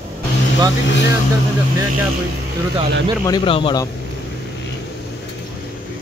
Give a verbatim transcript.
बाकी मिलने अंदर से दसने क्या कोई जरूरत आ रहा है मेहरबानी भरा माड़ा